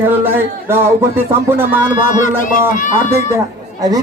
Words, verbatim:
र उपस्थित सम्पूर्ण महानुभावहरूलाई म हार्दिक